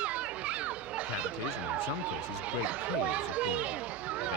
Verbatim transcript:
Cavities and in some cases great caves appear.